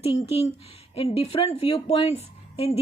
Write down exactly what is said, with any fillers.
thinking in different viewpoints in the